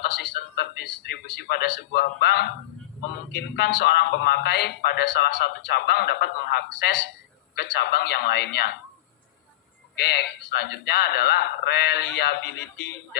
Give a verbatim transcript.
sistem terdistribusi pada sebuah bank memungkinkan seorang pemakai pada salah satu cabang dapat mengakses ke cabang yang lainnya. Oke, selanjutnya adalah reliability